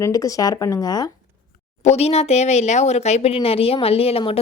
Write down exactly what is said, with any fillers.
ஃப்ரெண்டுக்கு ஷேர் பண்ணுங்கள். புதினா தேவையில்லை, ஒரு கைப்பிடி நிறைய மல்லி இலை மட்டும்